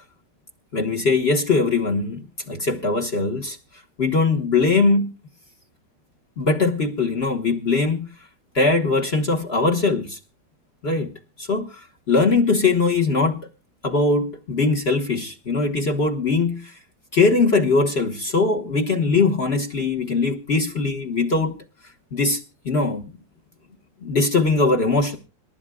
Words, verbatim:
When we say yes to everyone except ourselves, we don't blame better people, you know, we blame tired versions of ourselves, right? So learning to say no is not about being selfish, you know, it is about being caring for yourself, so we can live honestly, we can live peacefully without this, you know, disturbing our emotion.